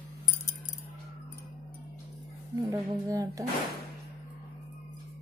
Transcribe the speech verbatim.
बघा आता